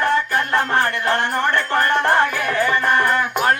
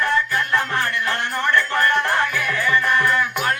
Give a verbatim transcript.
ಕಲ್ಲ ಮಾಡಿದಳ ನೋಡಿಕೊಳ್ಳಲಾಗೇನ